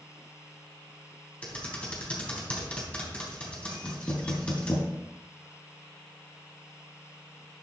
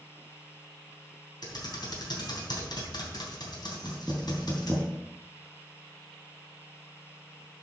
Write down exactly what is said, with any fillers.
(no speech)